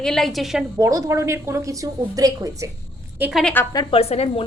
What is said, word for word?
Realisation, বড় ধরনের কোনো কিছু উদ্রেক হয়েছে। এখানে আপনার পার্সনের মনে